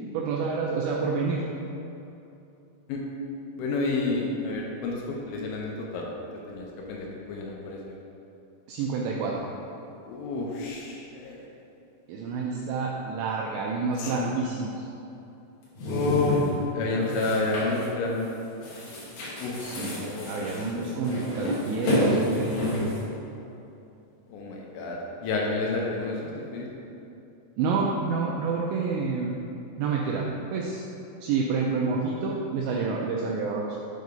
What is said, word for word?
por los aras, o sea, por venir. Mm, Bueno, y a ver, ¿cuántos cócteles eran en total que te tenías que aprender que podían aparecer? Cincuenta y cuatro. Uff. Y es una lista larga, hay unos larguísimos. Oh, habían, o sea, habían, eran- uf, Había unos con frutas diferentes. oh my god. ¿Y a qué les salió uno de esos escritos? No, no, no, porque... No, mentira. Pues, sí, por ejemplo, el mojito le salió, le salió a dos.